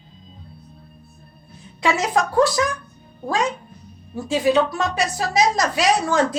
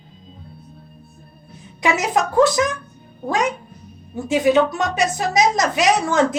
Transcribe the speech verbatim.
Kanefa kosa hoe ny développement personnel ve no andeha